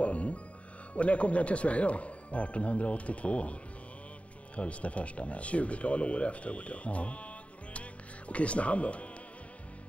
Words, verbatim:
Mm. Och när kom den till Sverige då? artonhundraåttiotvå hölls det första mötet. tjugotal år efteråt, ja. ja. Och Kristinehamn då?